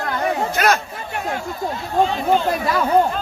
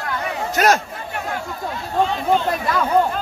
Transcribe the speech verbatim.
चलो